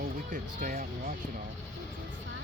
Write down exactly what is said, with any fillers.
Oh, we couldn't stay out and watch it all.